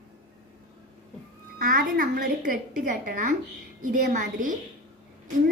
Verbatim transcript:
ആദ്യം നമ്മളൊരു കെട്ട് കെട്ടണം ഇതേമാതിരി.